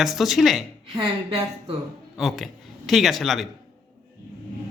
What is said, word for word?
ব্যস্ত ছিলে? হ্যাঁ ব্যস্ত। ওকে ঠিক আছে লাবিব।